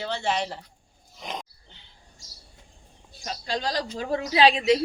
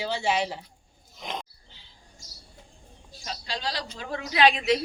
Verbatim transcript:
দেওয়া যায় না। সকালবেলা ভোর ভোর উঠে আগে দেখি